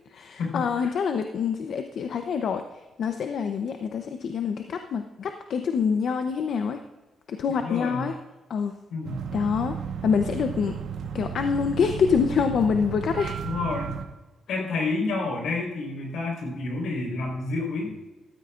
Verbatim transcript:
Ờ, chắc là người chị sẽ chị thấy cái này rồi. Nó sẽ là giống dạng người ta sẽ chỉ cho mình cái cách mà cắt cái chùm nho như thế nào ấy, kiểu thu hoạch nho ấy. Ừ. ừ. Đó, và mình sẽ được kiểu ăn luôn cái cái chùm nho mà mình vừa cắt ấy. Đúng rồi. Em thấy nho ở đây thì người ta chủ yếu để làm rượu ấy.